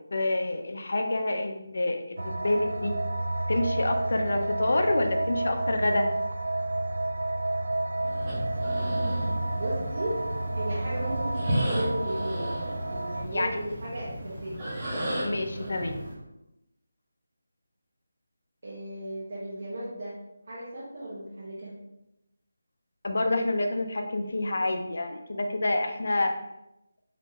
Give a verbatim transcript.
آه، الحاجة اللي اللي في بالك دي تمشي اكتر فطار ولا بتمشي اكتر غدا؟ بصي، هي حاجة ممكن تكون الاتنين، يعني يعني مش حاجة أساسية. ماشي تمام. إيه، طب الجماد ده حاجة ثابتة ولا متحركة؟ برضه احنا بنقدر نتحكم فيها عادي، يعني كده كده احنا